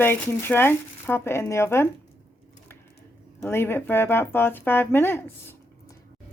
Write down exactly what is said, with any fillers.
baking tray, pop it in the oven, and leave it for about forty-five minutes.